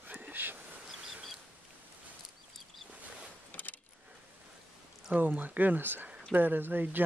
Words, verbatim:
Fish. Oh my goodness, that is a giant.